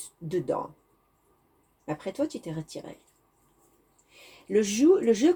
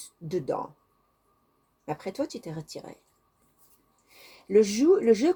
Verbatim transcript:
dedans. Après toi, tu t'es retiré. Le jeu, le jeu